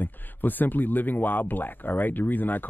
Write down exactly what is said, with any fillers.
for simply living while black. All right. The reason I call